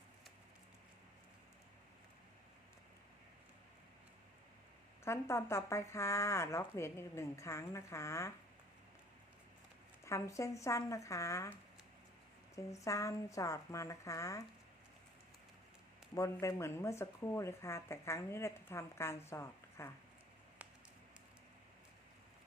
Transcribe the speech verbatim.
ขั้นตอนต่อไปค่ะล็อกเหรียญอีกหนึ่งครั้งนะคะทำเส้นสั้นนะคะเส้นสั้นสอดมานะคะบนไปเหมือนเมื่อสักครู่เลยค่ะแต่ครั้งนี้เราจะทำการสอดค่ะ